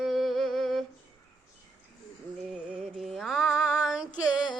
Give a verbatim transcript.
मेरी आंखें